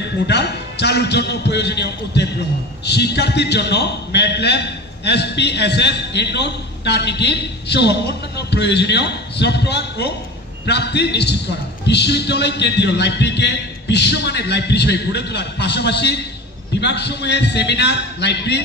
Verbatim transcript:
Portal চালুর জন্য প্রয়োজনীয় উদ্যোগ গ্রহণ। শিক্ষার্থীর জন্য ম্যাটল্যাব, এসপিএসএস, এন্ডনোট, টার্নিটিন সহ অন্যান্য প্রয়োজনীয় সফটওয়্যার ও প্রাপ্তি নিশ্চিত করা। বিশ্ববিদ্যালয় কেন্দ্রীয় লাইব্রেরিকে বিশ্বমানের লাইব্রেরি হিসেবে গড়ে তোলার পাশাপাশি বিভাগসমূহের সেমিনার, লাইব্রেরি